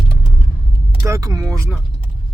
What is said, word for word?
Так можна.